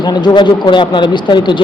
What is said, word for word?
এখানে যোগাযোগ করে আপনারা বিস্তারিত